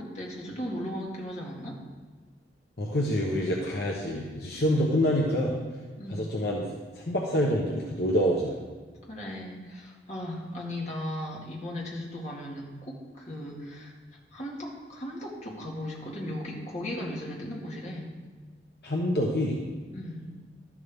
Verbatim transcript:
그때 제주도 놀러 가기로 하지 않았나? 어, 그지. 우리 이제 가야지. 이제 시험도 끝나니까 가서 좀 한 삼 박 사 일 정도 이렇게 놀다 오자. 그래. 아, 아니, 나 이번에 제주도 가면은 꼭 그 함덕, 함덕 쪽 가보고 싶거든. 여기, 거기가 요즘에 뜨는 곳이래. 함덕이 응.